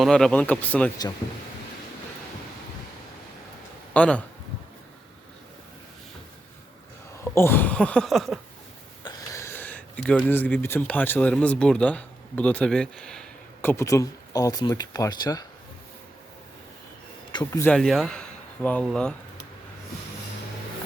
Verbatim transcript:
Sonra arabanın kapısını açacağım. Ana. Oh. Gördüğünüz gibi bütün parçalarımız burada. Bu da tabii kaputun altındaki parça. Çok güzel ya. Vallahi.